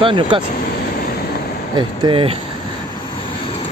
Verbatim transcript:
años casi. Este